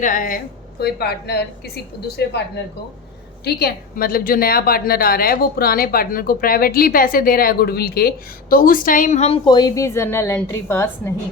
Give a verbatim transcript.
रहा है कोई पार्टनर किसी दूसरे पार्टनर को, ठीक है, मतलब जो नया पार्टनर आ रहा है वो पुराने पार्टनर को प्राइवेटली पैसे दे रहा है गुडविल के, तो उस टाइम हम कोई भी जर्नल एंट्री पास नहीं